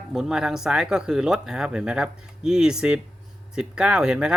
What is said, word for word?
หมุนมาทางซ้ายก็คือลดนะครับเห็นไหมครับยี่สิบ สิบเก้าเห็นไหมครับ